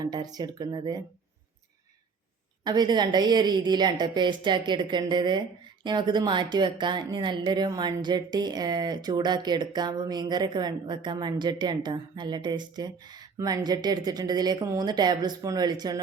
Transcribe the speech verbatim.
അരച്ചെടുക്കുന്നത്. അപ്പോൾ ഇത് കണ്ടോ, ഈ ഒരു രീതിയിലാണ് കേട്ടോ പേസ്റ്റാക്കി എടുക്കേണ്ടത്. നമുക്കിത് മാറ്റി വെക്കാം. ഇനി നല്ലൊരു മൺചട്ടി ചൂടാക്കി എടുക്കാം. അപ്പോൾ മീൻകറിയൊക്കെ വെക്കാൻ മൺചട്ടിയാണ് കേട്ടോ നല്ല ടേസ്റ്റ്. മൺചട്ടി എടുത്തിട്ടുണ്ട്. ഇതിലേക്ക് മൂന്ന് ടേബിൾ സ്പൂൺ വെളിച്ചെണ്ണ